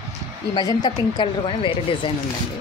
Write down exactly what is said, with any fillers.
ఈ magenta pink colour కూడా వేరే డిజైన్ ఉందండి.